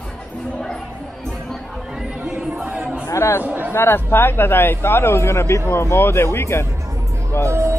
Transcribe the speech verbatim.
Not as, it's not as packed as I thought it was gonna be for Memorial Day weekend, but